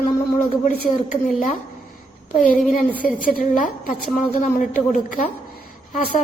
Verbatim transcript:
നമ്മൾ മുളക് പൊടി ചേർക്കുന്നില്ല. ഇപ്പോൾ എരിവിനനുസരിച്ചിട്ടുള്ള പച്ചമുളക് നമ്മൾ ഇട്ട് കൊടുക്കുക. ആ